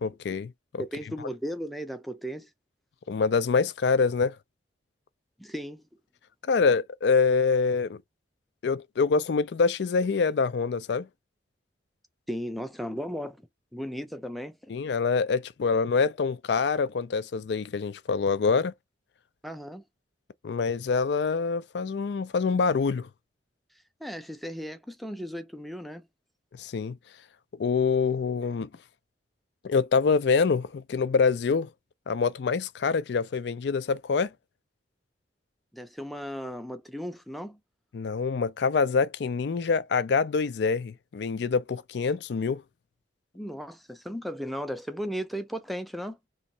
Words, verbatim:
Ok, ok. Depende do modelo, né, e da potência. Uma das mais caras, né? Sim. Cara, é, eu, eu gosto muito da X R E da Honda, sabe? Sim, nossa, é uma boa moto. Bonita também. Sim, ela é tipo, ela não é tão cara quanto essas daí que a gente falou agora, Aham. mas ela faz um, faz um barulho, É, a X R E custa uns dezoito mil, né? sim. O, eu tava vendo que no Brasil a moto mais cara que já foi vendida, sabe qual é? Deve ser uma, uma Triumph, não? Não, uma Kawasaki Ninja H dois R, vendida por quinhentos mil. Nossa, essa eu nunca vi, não. Deve ser bonita e potente, não?